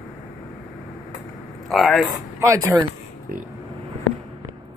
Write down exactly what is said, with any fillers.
Alright, my turn.